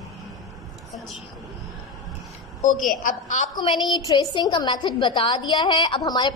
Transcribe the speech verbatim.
Okay okay, अब आपको मैंने ये ट्रेसिंग का मेथड बता दिया है। अब हमारे